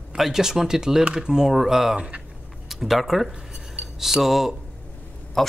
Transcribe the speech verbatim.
I just want it a little bit more uh, darker, so I'll